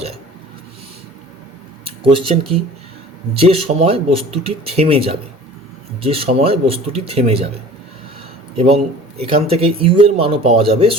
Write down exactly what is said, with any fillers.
যায়। কোশ্চেন কি, যে সময় বস্তুটি থেমে যাবে, যে সময় বস্তুটি থেমে যাবে এবং এখান থেকে ইউ এর মানও পাওয়া যাবে